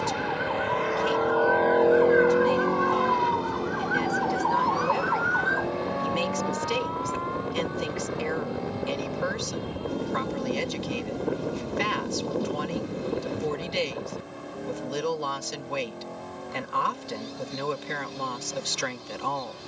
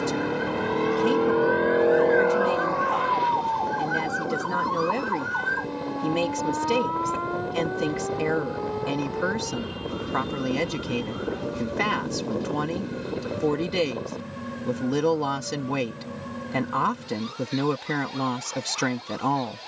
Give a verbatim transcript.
capable of originating a thought. And as he does not know everything, he makes mistakes and thinks error. Any person, properly educated, can fast from twenty to forty days with little loss in weight, and often with no apparent loss of strength at all.